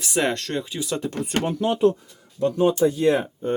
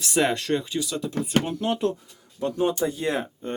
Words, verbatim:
все, що я хотів сказати про цю банкноту. Банкнота є